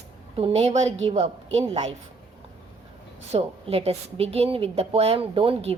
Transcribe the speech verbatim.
to never give up in life. So let us begin with the poem Don't Give